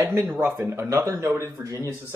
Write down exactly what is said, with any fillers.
Edmund Ruffin, another noted Virginia society